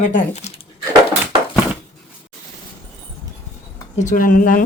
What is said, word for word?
పెట్టాలి. ఇది చూడండి, దాన్ని